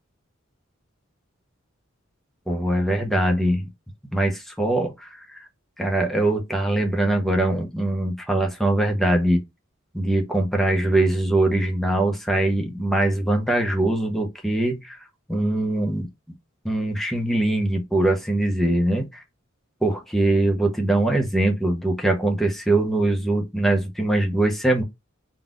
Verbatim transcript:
Pô, é verdade. Mas só, cara, eu tava lembrando agora um, um falar-se uma verdade de comprar às vezes o original sai mais vantajoso do que um, um Xing Ling, por assim dizer, né? Porque eu vou te dar um exemplo do que aconteceu nos, ú- nas últimas duas semanas.